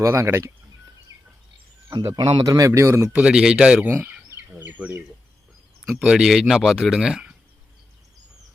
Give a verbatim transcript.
ரூபா தான் கிடைக்கும். அந்த பனை மாத்திரமே எப்படியும் ஒரு முப்பது அடி ஹைட்டாக இருக்கும். முப்பது அடி இருக்கும் முப்பது அடி ஹைட்னா பார்த்துக்கிடுங்க.